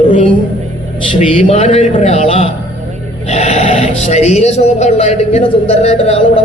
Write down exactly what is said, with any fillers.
ശ്രീമാനായിട്ടുള്ള ഒരാളാ, ശരീര ശോഭ ഉള്ളതായിട്ട് ഇങ്ങനെ സുന്ദരനായിട്ട് ഒരാൾ